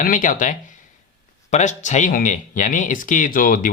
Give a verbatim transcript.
में क्या होता है, पृष्ठ क्षयी होंगे, यानी इसकी जो